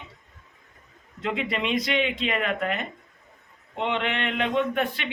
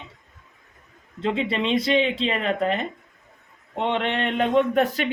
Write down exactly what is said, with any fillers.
जो कि ज़मीन से किया जाता है और लगभग दस से